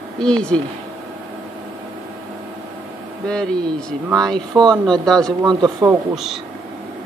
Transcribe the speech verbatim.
Easy. Very easy. My phone doesn't want to focus.